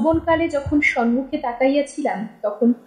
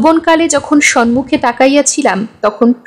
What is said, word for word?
যৌবনকালে যখন সম্মুখে তাকাইয়াছিলাম তখন